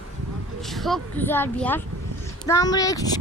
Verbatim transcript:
Çok güzel bir yer. Ben buraya küçük